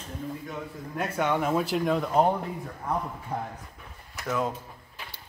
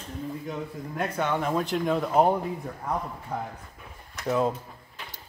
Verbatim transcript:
And then we go to the next aisle, and I want you to know that all of these are alphabetized. So